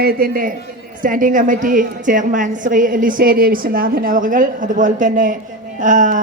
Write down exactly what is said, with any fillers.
പഞ്ചായത്തിൻ്റെ standing committee chairman Shri എലിശ്ശേരി വിശ്വനാഥൻ അവറുകൾ, അതുപോലെ തന്നെ